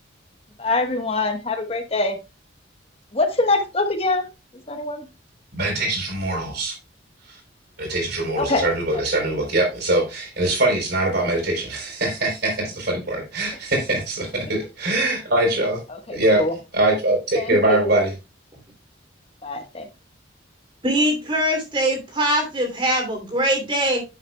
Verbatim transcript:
Bye, everyone. Have a great day. What's the next book again? Is anyone? Meditations for Mortals. Meditations for Mortals. Okay. That's our new book. That's our new book. Yeah. So, and it's funny. It's not about meditation. That's the funny part. So, all right, y'all. Okay. Yeah. Cool. All right, y'all. Take Thank care. You. Bye, everybody. Bye. Thanks. Be encouraged. Stay positive. Have a great day.